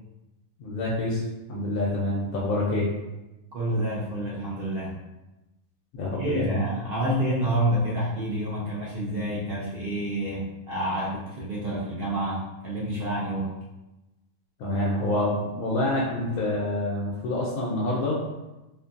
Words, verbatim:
ازيك يا يوسف؟ الحمد لله تمام، انت اخبارك ايه؟ كله زي الفل الحمد لله. يا رب ايه دايما. عملت ايه النهارده كده؟ احكي لي يومك كان ماشي ازاي، كلت ايه؟ آه كنت في البيت ولا في الجامعة؟ كلمني شوية عن يومك. تمام، هو والله انا كنت آه، المفروض اصلا النهارده